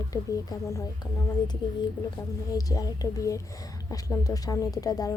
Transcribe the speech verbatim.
একটা বিয়ে কেমন হয়, কারণ আমাদের দিকে বিয়েগুলো কেমন হয়। এই যে আরেকটা বিয়ে আসলাম, তো সামনে যেটা দাঁড়ানো